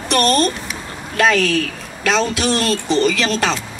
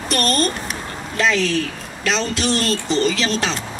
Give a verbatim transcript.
tố đầy đau thương của dân tộc.